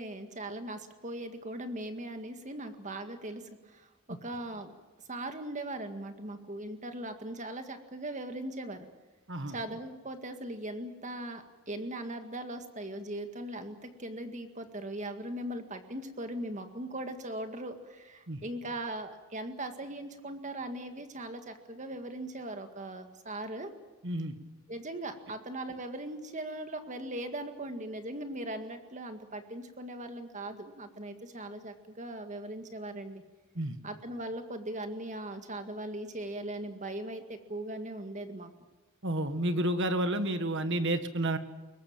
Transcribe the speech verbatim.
చాలా నష్టపోయేది కూడా మేమే అనేసి నాకు బాగా తెలుసు. ఒక సార్ ఉండేవారనమాట మాకు ఇంటర్‌లో. అతను చాలా చక్కగా వివరించేవారు. ఆహా! చదవకపోతే అసలు ఎంత ఎన్ని అనర్థాలొస్తాయో, జీవితంలో ఎంత కిందకి దిగిపోతారో, ఎవరు మిమ్మల్ని పట్టించుకోరు, మీ మొఖం కూడా చూడరు. హ్మ్. ఇంకా ఎంత అసహ్యించుకుంటారు అనేవి చాలా చక్కగా వివరించేవారు ఒక సారు. హుహు. నిజంగా అతను అలా వివరించేవాళ్ళు ఒకవేళ లేదనుకోండి, నిజంగా మీరన్నట్లు అంత పట్టించుకునే వాళ్ళం కాదు. అతనైతే చాలా చక్కగా వివరించేవారండి. హ్మ్. అతని వల్ల కొద్దిగా అన్నీ ఆ! చదవాలి, చేయాలి అనే భయమైతే ఎక్కువగానే ఉండేది మాకు. ఓహో! మీ గురువుగారి వల్ల మీరు అన్నీ నేర్చుకున్నారు.